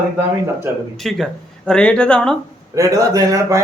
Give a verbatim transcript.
ਕਿਦਾਂ ਮਹੀਨਾ ਚੱਲ ਗਈ। ਠੀਕ ਹੈ, ਰੇਟ ਇਹਦਾ ਹੁਣ ਰੇਟ ਇਹਦਾ ਦੇਣ ਲੈਣ